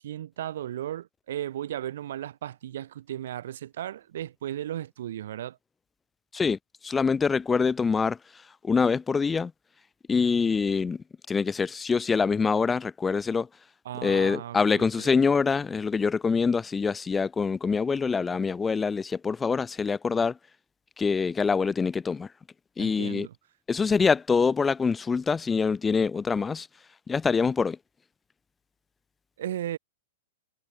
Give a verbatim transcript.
tienta dolor, eh, voy a ver nomás las pastillas que usted me va a recetar después de los estudios, ¿verdad? Sí, solamente recuerde tomar una vez por día y tiene que ser sí o sí a la misma hora, recuérdeselo. Eh, Ah, ok. Hablé con su señora, es lo que yo recomiendo, así yo hacía con, con mi abuelo, le hablaba a mi abuela, le decía, por favor, hacele acordar que, que el abuelo tiene que tomar. Ok. Y Entiendo. eso sería todo por la consulta, si ya no tiene otra más, ya estaríamos por hoy. Eh,